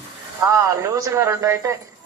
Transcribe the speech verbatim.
loose గా రెండు అయితే